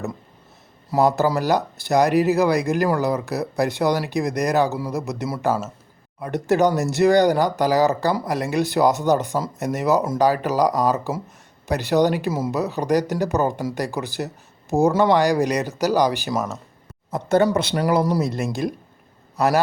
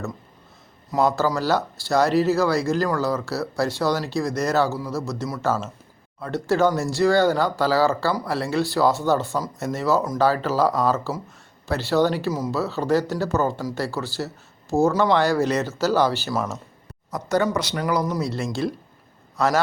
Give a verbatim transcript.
മാത്രമല്ല ശാരീരിക വൈകല്യമുള്ളവർക്ക് പരിശോധനയ്ക്ക് വിധേയരാകുന്നത് ബുദ്ധിമുട്ടാണ്. അടുത്തിടെ നെഞ്ചുവേദന, തലകറക്കം അല്ലെങ്കിൽ ശ്വാസതടസ്സം എന്നിവ ഉണ്ടായിട്ടുള്ള ആർക്കും പരിശോധനയ്ക്ക് മുമ്പ് ഹൃദയത്തിൻ്റെ പ്രവർത്തനത്തെക്കുറിച്ച് പൂർണ്ണമായ വിലയിരുത്തൽ ആവശ്യമാണ്. അത്തരം പ്രശ്നങ്ങളൊന്നുമില്ലെങ്കിൽ അനാ